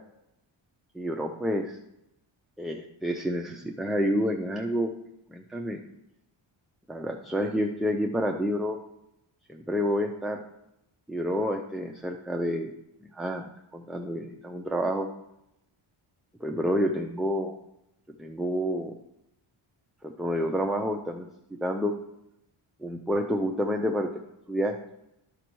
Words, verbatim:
Y bro, pues, este, si necesitas ayuda en algo, cuéntame. La verdad, tú sabes que yo estoy aquí para ti, bro. Siempre voy a estar. Y bro, este, cerca de, ah, me estás contando que necesitas un trabajo. Pues bro, yo tengo, yo tengo, donde yo trabajo, están necesitando un puesto justamente para el que tú estudiaste.